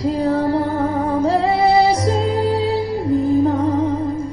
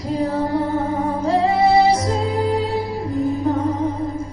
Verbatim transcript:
天。